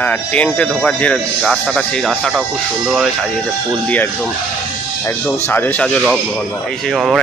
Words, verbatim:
টেন্টে ঢোকার যে রাস্তাটা, সেই রাস্তাটাও খুব সুন্দরভাবে সাজিয়েছে ফুল দিয়ে, একদম একদম সাজে সাজে রব মহল। এই সেই আমরা